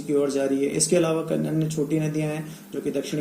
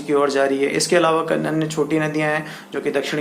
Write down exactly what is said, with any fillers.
की ओर जा रही है। इसके अलावा अन्य छोटी नदियां हैं जो कि दक्षिण